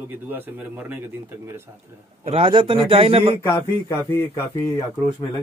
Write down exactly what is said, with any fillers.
की दुआ से मेरे मरने के दिन तक मेरे साथ रहे। राजा तो नहीं जाए ना, काफी काफी काफी आक्रोश में लगे।